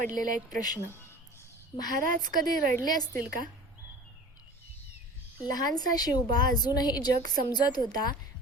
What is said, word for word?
पडलेला एक प्रश्न. महाराज कधी रडले असतील का? लहानसा शिवबा अजूनही जग समजत होता